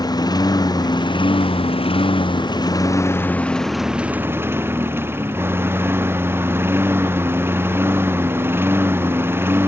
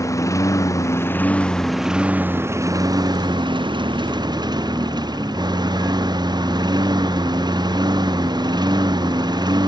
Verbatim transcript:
(no speech)